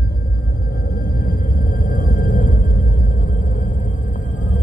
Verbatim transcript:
(no speech)